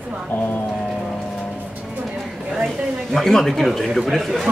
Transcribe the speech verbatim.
ああ、まあ今できる全力ですよ。